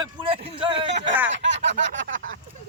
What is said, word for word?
পুরো এনজয় হয়েছে।